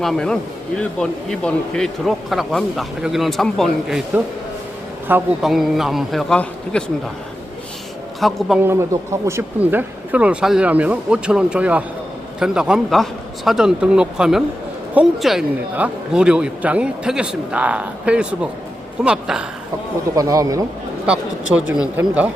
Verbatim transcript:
하면은 일 번, 이 번 게이트로 가라고 합니다. 여기는 삼 번 게이트 가구박람회가 되겠습니다. 가구박람회도 가고 싶은데 표를 살려면 오천 원 줘야 된다고 합니다. 사전 등록하면 공짜입니다. 무료 입장이 되겠습니다. 페이스북 고맙다. 바코드가 나오면 딱 붙여주면 됩니다.